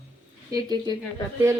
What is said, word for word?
એક એક એક તેલ